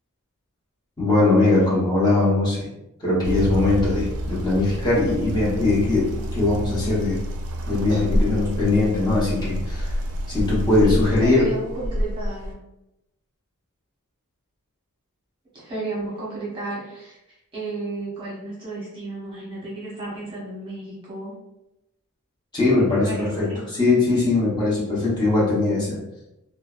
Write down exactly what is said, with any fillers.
Bueno, amiga, como hablábamos, eh, creo que ya es momento de, de planificar y, y ver qué, qué, qué vamos a hacer de, del viaje que tenemos pendiente, ¿no? Así que si tú puedes sugerir, Deberíamos concretar, deberíamos concretar eh, cuál es nuestro destino. Imagínate que yo estaba pensando en México, sí, me ¿te parece perfecto. parece? Sí, sí, sí, me parece perfecto. Igual tenía esa,